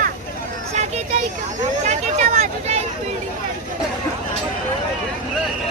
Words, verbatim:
शाखेच्या शाखेच्या बाजूला एक बिल्डिंग